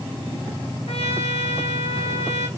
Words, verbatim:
(no speech)